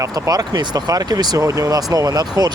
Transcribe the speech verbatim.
Автопарк, місто Харків. І сьогодні у нас нове надходження.